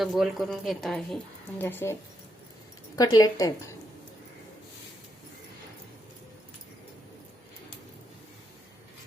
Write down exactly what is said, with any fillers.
गोल करून घेत आहे, म्हणजे असे कटलेट टाईप.